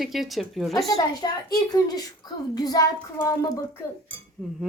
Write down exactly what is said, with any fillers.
Skeç yapıyoruz. Arkadaşlar ilk önce şu güzel kıvama bakın. Hı hı.